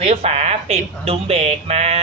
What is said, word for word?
ซื้อฝาปิดดุมเบรกมา